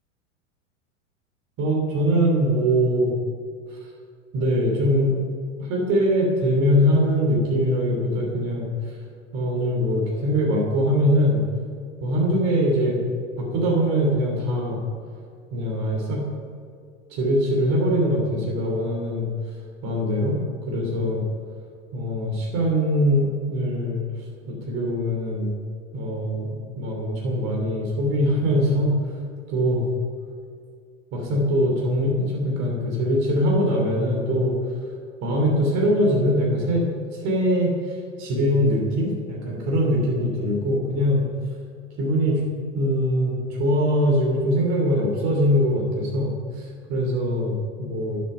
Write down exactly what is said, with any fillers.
어, 저는 뭐, 네, 좀 할 때 되면 하는 느낌이라기보다 그냥 어, 오늘 뭐 이렇게 생각이 많고 하면은 뭐 한두 개 이제 바꾸다 보면은 그냥 다 그냥 아예 싹 재배치를 해버리는 것 같아요. 제가 원하는 마음대로. 그래서 어, 시간을 어떻게 보면은 어, 막 엄청 많이 소비하면서 또 막상 또 정리, 저- 그러니까 그 재배치를 하고 나면은 또 마음이 또 새로워지는 약간 새, 새 집에 온 느낌? 약간 그런 느낌도 들고 그냥 기분이 음, 좋아지고 좀 생각이 많이 없어지는 것 같아서 그래서 뭐